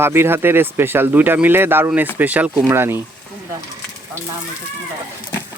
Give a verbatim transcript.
ভাবির হাতের স্পেশাল দুইটা মিলে দারুণ স্পেশাল কুমড়ানি।